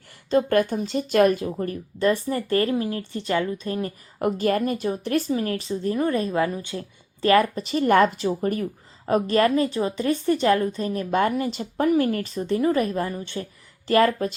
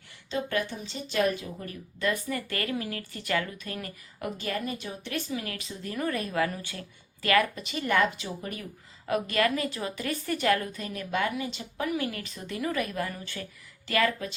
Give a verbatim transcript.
તો પ્રથમ છે ચલ ચોઘડિયું. દસ ને તેર મિનિટથી ચાલુ થઈને અગિયાર ને ચોત્રીસ મિનિટ સુધીનું રહેવાનું છે. ત્યાર પછી લાભ ચોઘડિયું. અગિયાર ને ચોત્રીસથી ચાલુ થઈને બાર ને છપ્પન મિનિટ સુધીનું રહેવાનું છે. ત્યાર પછી